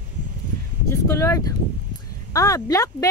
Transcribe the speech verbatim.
Diyos ko Lord. Ah, black bear.